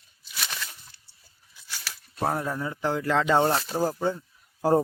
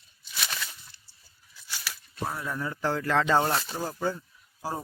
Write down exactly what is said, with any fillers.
પાંદડા નડતા હોય એટલે આડાવડા કરવા પડે. મારો